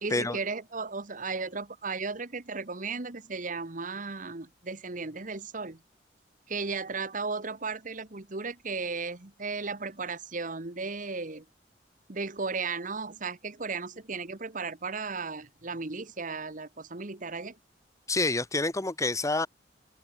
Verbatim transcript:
Y si Pero quieres, o, o sea, hay otra, hay otra que te recomiendo que se llama Descendientes del Sol, que ya trata otra parte de la cultura que es eh, la preparación de, del coreano. Sabes que el coreano se tiene que preparar para la milicia, la cosa militar allá. sí, ellos tienen como que esa